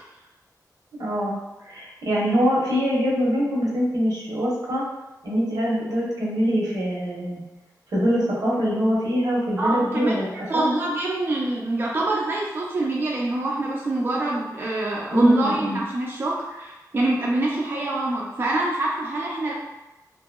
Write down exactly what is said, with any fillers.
آه، يعني هو في إعجاب ما بينكم بس أنتِ مش واثقة إن أنتِ هل هتقدري تكمّلي في في ظِل الثقافة اللي هو فيها وفي آه، البلد دي وكمان والّا لأ؟ الموضوع جِه من ال يعتبر زي السوشيال ميديا لإن هو إحنا بس مجرّد آآ إمم، إمم، أونلاين إمم. عشان الشغل، يعني ما اتقابلناش الحقيقة ولا مرّة، فأنا مش عارفة هل إحنا